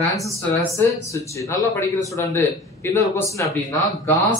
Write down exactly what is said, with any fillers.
Transistor as a switch. நல்லா படிக்கிற student. இன்னொரு क्वेश्चन அப்படினா காஸ்